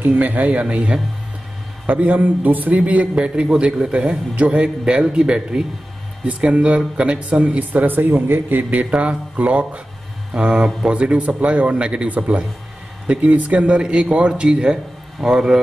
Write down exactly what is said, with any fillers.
Working में है या नहीं है। अभी हम दूसरी भी एक बैटरी को देख लेते हैं, जो है एक डेल की बैटरी, जिसके अंदर कनेक्शन इस तरह से ही होंगे कि डेटा, क्लॉक, पॉजिटिव सप्लाई और नेगेटिव सप्लाई। लेकिन इसके अंदर एक और चीज़ है, और